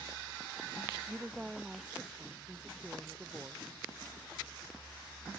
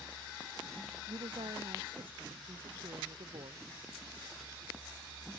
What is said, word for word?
You desire my assistance in securing a divorce.